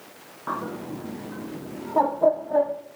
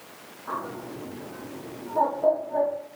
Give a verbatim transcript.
(no speech)